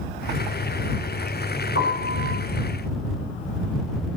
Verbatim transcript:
(no speech)